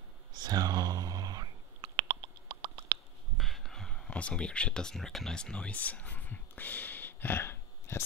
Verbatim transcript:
So also weird shit doesn't recognize noise. Ah, that's